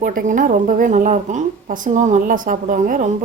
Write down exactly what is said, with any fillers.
போட்டிங்கன்னா ரொம்பவே நல்லாயிருக்கும். பசங்களும் நல்லா சாப்பிடுவாங்க. ரொம்ப